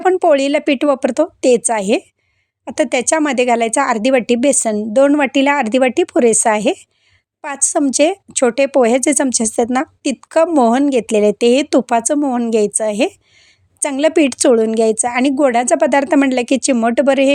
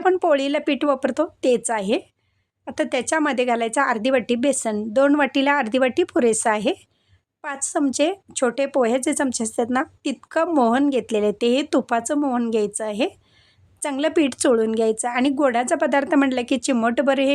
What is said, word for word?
आपण पोळीला पीठ वापरतो तेच आहे. आता त्याच्यामध्ये घालायचा अर्धी वाटी बेसन. दोन वाटीला अर्धी वाटी पुरेसं आहे. पाच चमचे छोटे पोह्याचे चमचे असतात ना तितकं मोहन घेतलेलं आहे. ते तुपाचं मोहन घ्यायचं आहे. चांगलं पीठ चोळून घ्यायचं आणि गोडाचा पदार्थ म्हटलं की चिमटभर हे